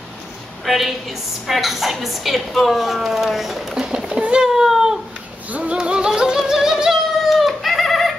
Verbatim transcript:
Ready? He's practicing the skateboard. No!